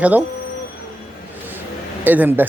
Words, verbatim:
দাও এই দেন ব্যাক